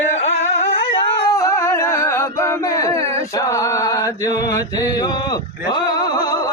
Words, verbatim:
આયા તમે સાધ્યો થયો